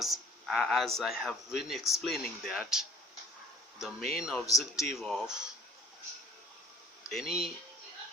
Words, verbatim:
as, as I have been explaining that the main objective of any